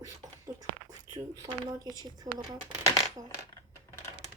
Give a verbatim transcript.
Üst katta çok kötü sandalye çekiyorlar arkadaşlar.